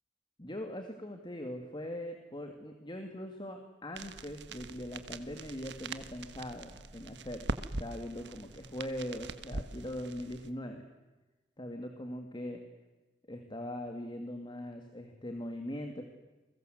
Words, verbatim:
Yo, así como te digo, fue por, yo incluso antes de, de la pandemia yo ya tenía pensado en hacer, estaba viendo como que juegos, o sea, tiro dos mil diecinueve, estaba viendo como que estaba viendo más este movimiento,